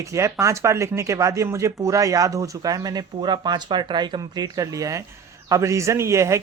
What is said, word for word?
लिख लिया है। पांच बार लिखने के बाद ये मुझे पूरा याद हो चुका है, मैंने पूरा पांच बार ट्राई कंप्लीट कर लिया है। अब रीज़न ये है